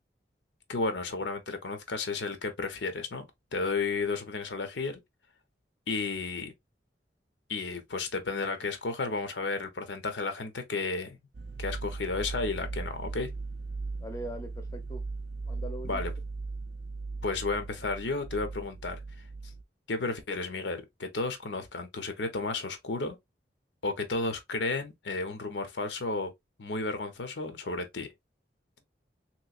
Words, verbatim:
que bueno, seguramente le conozcas, es el que prefieres, ¿no? Te doy dos opciones a elegir y, y pues depende de la que escojas, vamos a ver el porcentaje de la gente que, que ha escogido esa y la que no, ¿ok? Dale, dale, perfecto. Mándalo, Vale, listo. pues voy a empezar yo, te voy a preguntar, ¿qué prefieres, Miguel? ¿Que todos conozcan tu secreto más oscuro o que todos creen eh, un rumor falso muy vergonzoso sobre ti?